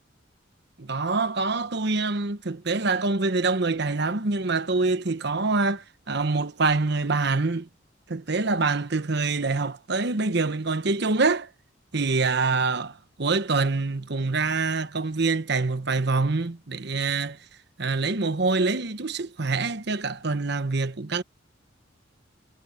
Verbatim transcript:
có có tôi um, thực tế là công viên thì đông người chạy lắm, nhưng mà tôi thì có uh, một vài người bạn, thực tế là bạn từ thời đại học tới bây giờ mình còn chơi chung á, thì uh, cuối tuần cùng ra công viên chạy một vài vòng để uh, uh, lấy mồ hôi, lấy chút sức khỏe, chứ cả tuần làm việc cũng căng.